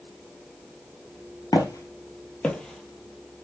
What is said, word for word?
(no speech)